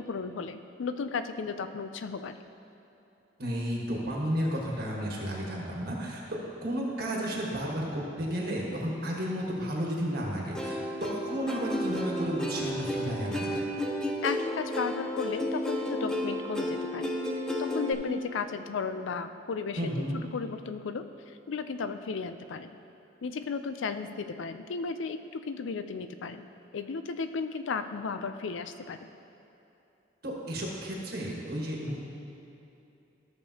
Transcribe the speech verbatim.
পূরণ হলে নতুন কাজে কিন্তু তখন উৎসাহ বাড়ে। এই ডোপামিনের কথাটা আমি আসলে আগে জানতাম না। তো কোন কাজ আসলে বারবার করতে গেলে তখন আগের মতো ভালো যদি না লাগে, তখন আবার কিভাবে করে উৎসাহ ফিরায় আনা যায়? একই কাজ বারবার করলে তখন কিন্তু ডোপামিন কমে যেতে পারে। তখন দেখবেন এই যে কাজের ধরন বা হুম, পরিবেশের যে হুম। ছোট পরিবর্তনগুলো এগুলো কিন্তু আবার ফিরিয়ে আনতে পারেন। নিজেকে নতুন চ্যালেঞ্জ দিতে পারেন কিংবা এই যে একটু কিন্তু বিরতি নিতে পারেন। এগুলোতে দেখবেন কিন্তু আগ্রহ আবার ফিরে আসতে পারে। তো এসব ক্ষেত্রে ওই যে